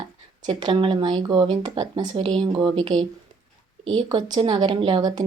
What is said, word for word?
ചിത്രങ്ങളുമായി ഗോവിന്ദ്, പത്മസൂര്യയും ഗോപികയും. ഈ കൊച്ചു നഗരം ലോകത്തിൻ്റെ